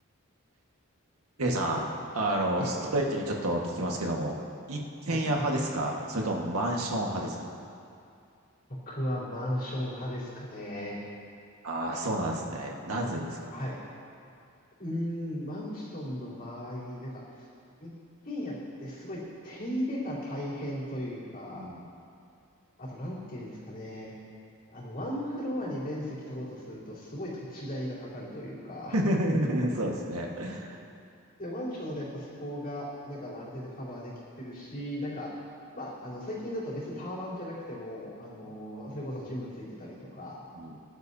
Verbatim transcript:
ケイさん、あの、ストレートにちょっと聞きますけども、一軒家派ですか、それともマンション派ですか？僕はマンション派ですかね。ああー、そうなんですね。なぜですか？はい。うーん、マンションの場合、なんか、一軒家ってすごい手入れが大変というか、あと、なんていうんですかね。あの、ワンフロアに面積取ろうとすると、すごい土地代がかかるというか、そうですね。で、マンションだとやっぱそこが、なんかある程度カバーできてるし、なんか、まあ、あの、最近だと別にタワマンじゃなくても、あの、それこそジムついてたりとか、うん。